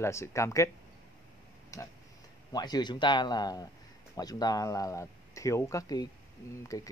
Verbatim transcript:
là sự cam kết. Đấy. Ngoại trừ chúng ta là ngoại chúng ta là, là thiếu các cái cái, cái